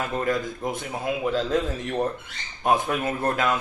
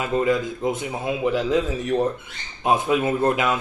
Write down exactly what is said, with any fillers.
I go there to go see my homeboy that lives in New York, uh, especially when we go down